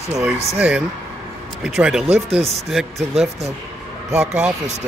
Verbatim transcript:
So he's saying he tried to lift this stick to lift the puck off his stick.